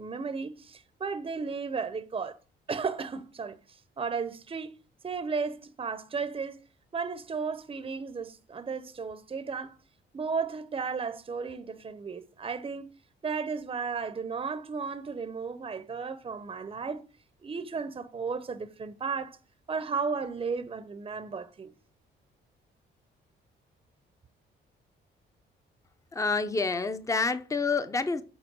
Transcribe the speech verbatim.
memory, but they leave a record. Sorry, oral history save lists, past choices. One stores feelings, the s- other stores data. Both tell a story in different ways. I think that is why I do not want to remove either from my life. Each one supports a different parts or how I live and remember things. Uh, yes, that uh, that is